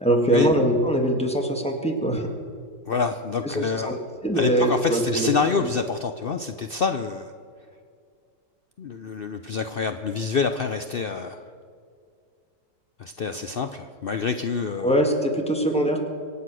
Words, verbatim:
Alors que avant, on avait Oui. quoi? On avait le deux cent soixante p, quoi. Voilà, deux donc cent heu, soixante p, à l'époque, en mais fait, ouais, c'était le mais scénario le plus important, tu vois? C'était ça le le le le plus incroyable. Le visuel après restait, heu restait assez simple, malgré que, heu Ouais, c'était plutôt secondaire.